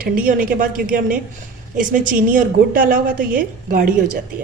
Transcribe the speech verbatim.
ठंडी होने के बाद क्योंकि हमने इसमें चीनी और गुड़ डाला हुआ तो ये गाढ़ी हो जाती है।